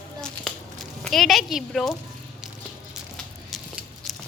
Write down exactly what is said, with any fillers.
এটা কি ব্রো?